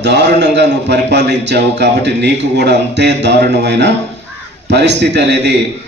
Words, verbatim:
దారుణంగా నువ్వు పరిపాలించావు కాబట్టి నీకు కూడా అంతే దారుణమైన పరిస్థితి అనేది